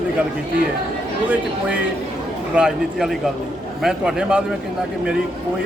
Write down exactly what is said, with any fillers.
ਦੀ ਗੱਲ ਕੀਤੀ ਹੈ ਉਹਦੇ 'ਚ ਕੋਈ ਰਾਜਨੀਤੀ ਵਾਲੀ ਗੱਲ ਨਹੀਂ। मैं तुहाडे माध्यम कहना कि मेरी कोई